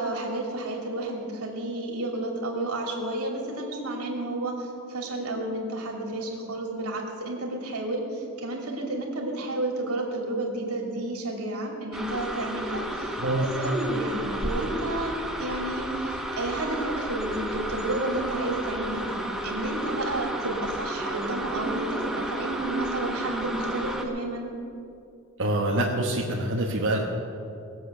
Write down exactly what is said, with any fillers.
حاجات في حياة الواحد بتخلّيه يغلط أو يُقع شوية، بس ده مش معناه إن هو فشل أو إن أنت حد فاشل خالص، بالعكس أنت بتحاول، كمان فكرة إن أنت بتحاول تجرّب تجربة جديدة دي شجاعة إن أنت تعملها. بس قُل لي يعني هو أنت يعني آآ هدفك في التجربة اللي أنت عايز تعملها إن أنت بقى تبقى صح قدّامهم أو إن أنت تبقى كإنّك مثلًا حد مختلف تمامًا؟ آه، لأ بُصّي، أنا هدفي بقى